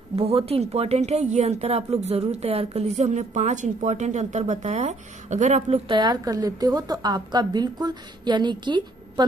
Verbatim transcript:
बहुत ही इंपॉर्टेंट है। ये अंतर आप लोग जरूर तैयार कर लीजिए। हमने पांच इंपॉर्टेंट अंतर बताया है, अगर आप लोग तैयार कर लेते हो तो आपका बिल्कुल यानी कि